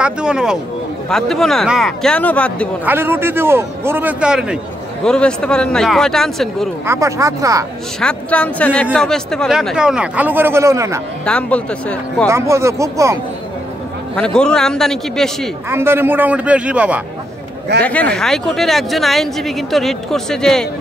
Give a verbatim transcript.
বাদ দিব না বাবু, বাদ দিব না? কেন বাদ দিব না? খালি রুটি দিব, গরু বেচতে পারি নাই। গরু বেচতে পারেন নাই? কয়টা আনছেন গরু? আবার সাতটা। সাতটা আনছেন, একটাও বেচতে পারেন নাই? একটাও না, খালু করে গেলেও না। দাম বলতেছে কম? দাম বলতে খুব কম। মানে গরুর আমদানি কি বেশি? আমদানি মোটামুটি বেশি বাবা। দেখেন হাইকোর্টের একজন আইনজীবী কিন্তু রিট করছে যে